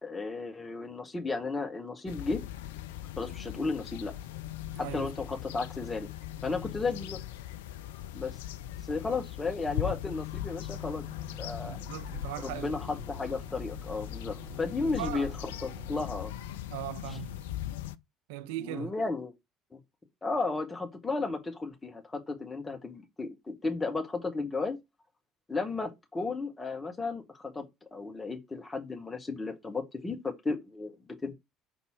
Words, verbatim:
آه، النصيب يعني انا النصيب جه، خلاص مش هتقول النصيب لا، حتى لو ايوه. انت مخطط عكس ذلك. فانا كنت زيك بالظبط، بس خلاص فاهم يعني وقت النصيب يا باشا خلاص. آه، بالظبط انت معاك حق. ربنا حط حاجه في طريقك، اه بالظبط، فدي مش اه بيتخطط لها. اه فاهم، هي بتيجي كده. يعني اه هو تخطط لها لما بتدخل فيها، تخطط ان انت هتج... ت... ت- تبدا بقى تخطط للجواز لما تكون آه مثلا خطبت او لقيت الحد المناسب اللي ارتبطت فيه، فبتبتدي